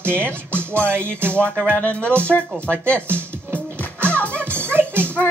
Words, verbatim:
Then, why, you can walk around in little circles like this. Oh, that's great, Big Bird.